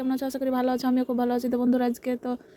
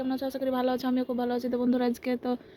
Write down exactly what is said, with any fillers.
কেমন আছো? আশা করি ভালো আছো, আমিও খুব ভালো আছি। তো বন্ধুরা আজকে তো